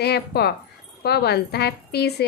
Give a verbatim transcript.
हैं प प बनता है पी से